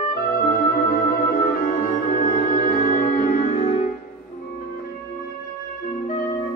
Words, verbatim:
(no speech)